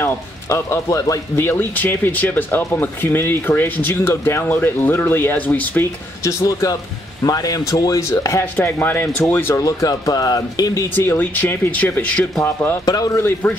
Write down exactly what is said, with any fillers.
Now, up, up, like the Elite Championship is up on the community creations. You can go download it literally as we speak. Just look up My Damn Toys, hashtag My Damn Toys, or look up uh, M D T Elite Championship. It should pop up. But I would really appreciate